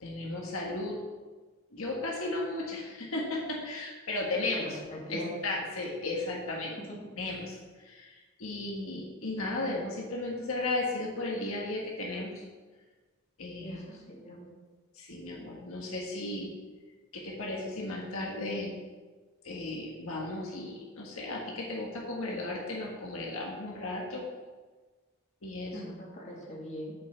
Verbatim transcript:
tenemos salud. Yo casi no mucha, pero tenemos, Porque está, sí, exactamente, tenemos. Y, y nada, debemos simplemente ser agradecidos por el día a día que tenemos. Eh, eso sí, mi amor. sí, mi amor, no sé si, ¿qué te parece si más tarde eh, vamos y, no sé, a ti que te gusta congregarte, nos congregamos un rato y eso? Mm, me parece bien.